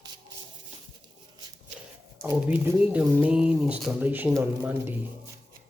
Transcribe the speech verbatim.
I will be doing the main installation on Monday.